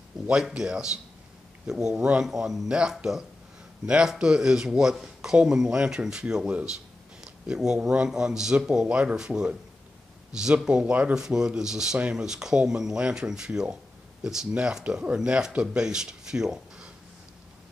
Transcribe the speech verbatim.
white gas. It will run on naphtha. Naphtha is what Coleman lantern fuel is. It will run on Zippo lighter fluid. Zippo lighter fluid is the same as Coleman lantern fuel. It's naphtha or naphtha-based fuel.